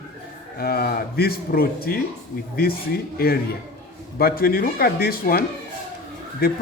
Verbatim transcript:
uh, this Pro T with this area. But when you look at this one, the